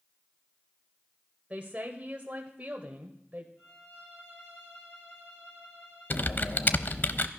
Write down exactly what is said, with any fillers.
They say he is like Fielding. They